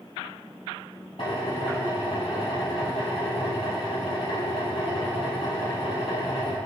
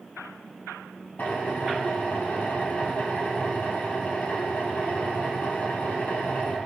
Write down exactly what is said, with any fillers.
(no speech)